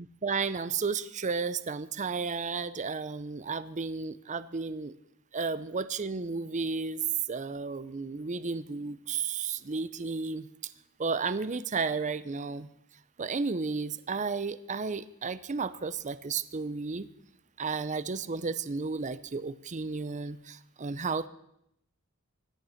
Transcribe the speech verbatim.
Fine. I'm so stressed. I'm tired. Um, I've been I've been um, watching movies, um, reading books lately, but I'm really tired right now. But anyways, I I I came across like a story, and I just wanted to know like your opinion on how